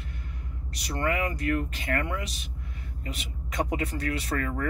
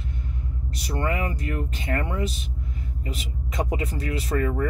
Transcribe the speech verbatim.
surround view cameras. You know, a couple different views for your rear